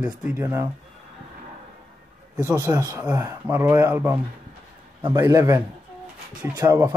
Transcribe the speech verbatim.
in the studio now. It's also uh, my Royal album number eleven.